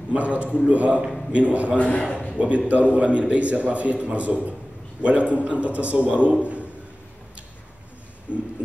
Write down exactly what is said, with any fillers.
مرت كلها من وهران وبالضرورة من بيت الرفيق مرزوق، ولكم أن تتصوروا